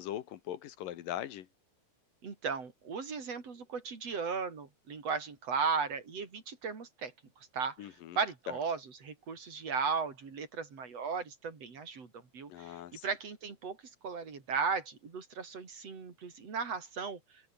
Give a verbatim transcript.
Ou com pouca escolaridade? Então, use exemplos do cotidiano, linguagem clara e evite termos técnicos, tá? Uhum, Para tá. idosos, recursos de áudio e letras maiores também ajudam, viu? Ah, E para sim. quem tem pouca escolaridade, ilustrações simples e narração